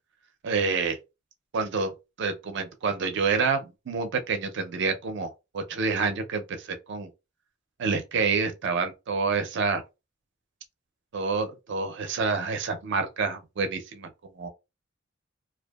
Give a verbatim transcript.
Eh, cuando, te comento- cuando yo era muy pequeño, tendría como ocho o diez años que empecé con el skate, estaban todas esas, todo, todas esas, esas marcas buenísimas como